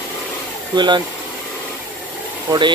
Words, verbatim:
equivalent for the